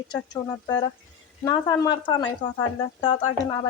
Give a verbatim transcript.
ቻቸው ነበረ። ናታን ማርታን አይቷታል። ዳጣ ግን አላ